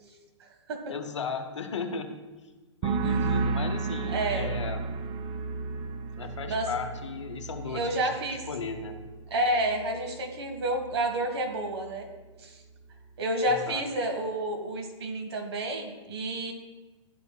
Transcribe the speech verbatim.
Exato. Mas assim, é. é, faz Mas, parte e são dores eu já que fiz, escolher, né? É, a gente tem que ver a dor que é boa, né? Eu já Exato. fiz o, o spinning também e